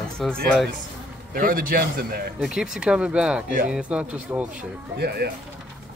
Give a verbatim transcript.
So it's yeah, like this, there keep, are the gems in there. It keeps you coming back. I yeah. mean, it's not just old shit. But. Yeah, yeah.